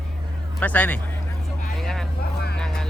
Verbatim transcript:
ไปใส่นี่งานงาน